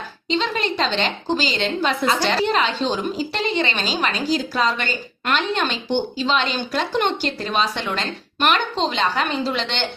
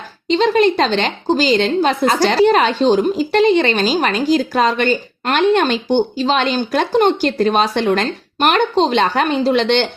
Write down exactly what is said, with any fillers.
இவர்களை தவிர குபேரன், வசிஷ்டர், அகத்தியர் ஆகியோரும் இத்தலை இறைவனை வணங்கி இருக்கிறார்கள். ஆலய அமைப்பு: இவ்வாலயம் கிழக்கு நோக்கிய திருவாசலுடன் மாடக்கோவிலாக அமைந்துள்ளது.